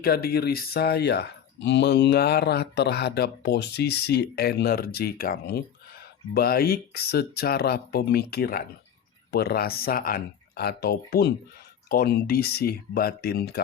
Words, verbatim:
Jika diri saya mengarah terhadap posisi energi kamu, baik secara pemikiran, perasaan, ataupun kondisi batin kamu,